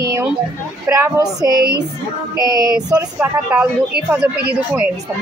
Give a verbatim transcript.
para vocês é, solicitar catálogo e fazer o pedido com eles, tá?